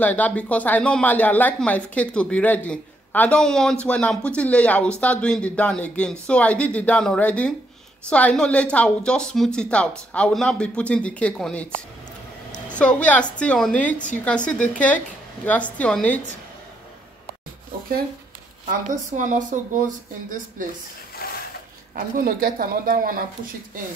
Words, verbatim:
like that because I normally I like my cake to be ready. I don't want when I'm putting layer I will start doing the down again. So I did the down already. So I know later I will just smooth it out. I will now be putting the cake on it. So we are still on it. You can see the cake. You are still on it. Okay. And this one also goes in this place. I'm going to get another one and push it in.